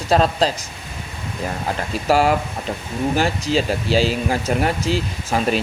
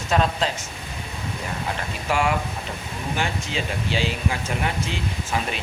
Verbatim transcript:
secara teks. Ya, ada kitab, ada guru ngaji, ada kiai ngajar ngaji, santri